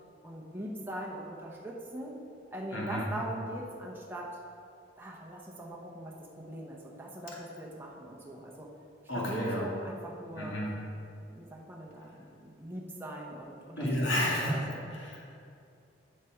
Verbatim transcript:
und lieb sein und unterstützen. Äh, mir das Mhm. darum geht es, anstatt, ah, dann lass uns doch mal gucken, was das Problem ist und das und das musst du jetzt machen und so. Also statt Okay, ja. Lösung einfach nur, Mhm. wie sagt man denn da, lieb sein und Ja. unterstützen oder so.